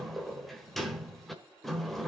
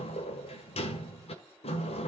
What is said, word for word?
(no speech)